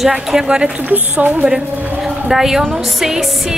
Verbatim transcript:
Já que agora é tudo sombra. Daí eu não sei se